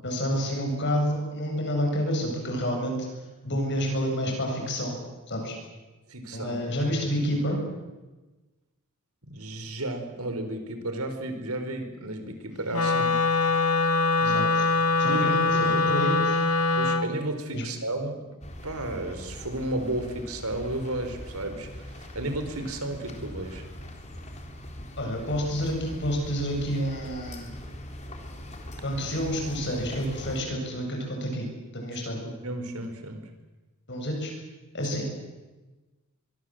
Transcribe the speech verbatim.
Pensar assim um bocado, não me tem nada na cabeça, porque eu realmente vou mesmo ali mais para a ficção, sabes? Ficção. É, já viste Beekeeper? Já, olha, Beekeeper já vi, já vi, mas Beekeeper é assim. Exato. Já não quero fazer por aí. A nível de ficção, pá, se for uma boa ficção, eu vejo, sabes? A nível de ficção, o que é que tu vejo? Olha, posso dizer aqui, posso dizer aqui um... Tanto filmes como séries, que é o que preferes que eu te, que eu te conte aqui, da minha história? Filmes, filmes, filmes. Filmes estes? É assim,